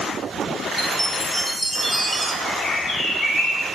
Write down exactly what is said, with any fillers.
(no speech)